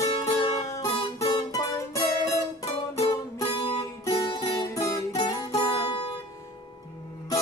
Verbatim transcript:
un compañero con